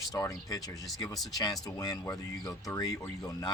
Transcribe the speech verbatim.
starting pitchers. Just give us a chance to win, whether you go three or you go nine.